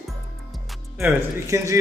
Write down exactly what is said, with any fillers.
Evet, ikinci